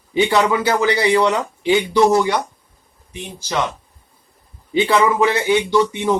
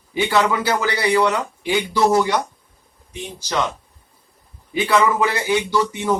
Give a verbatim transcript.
ये कार्बन क्या बोलेगा, ये वाला एक दो हो गया, तीन चार, ये कार्बन बोलेगा एक दो तीन हो